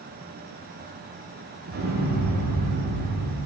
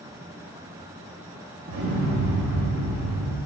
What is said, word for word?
(no speech)